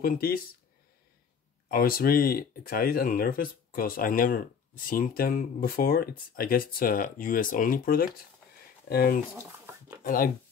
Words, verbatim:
opened these, I was really excited and nervous because I never seen them before. It's I guess it's a U S only product, and and I